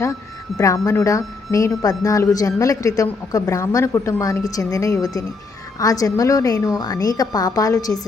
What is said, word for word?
బ్రాహ్మణుడా, నేను పద్నాలుగు జన్మల క్రితం ఒక బ్రాహ్మణ కుటుంబానికి చెందిన యువతిని. ఆ జన్మలో నేను అనేక పాపాలు చేసి